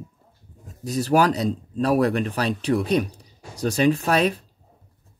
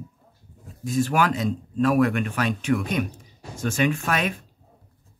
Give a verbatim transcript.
this is one, and now we're going to find two. Okay, so seventy-five